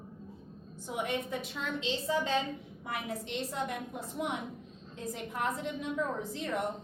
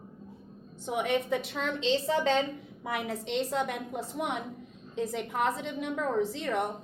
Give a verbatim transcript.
So if the term a sub n minus a sub n plus one is a positive number or zero,